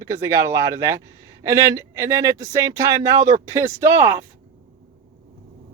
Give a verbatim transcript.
because they got a lot of that. And then, and then at the same time, now they're pissed off